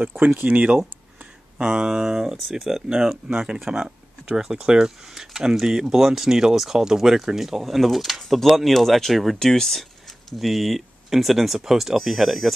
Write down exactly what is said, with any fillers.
a Quinky needle. Uh, let's see if that, no, not going to come out directly clear. And the blunt needle is called the Whittaker needle. And the, the blunt needles actually reduce the incidence of post-L P headache. That's